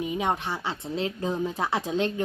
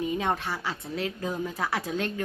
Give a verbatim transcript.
นี้แนวทางอาจจะเลขเดิมนะจ๊ะอาจจะเลขเดิม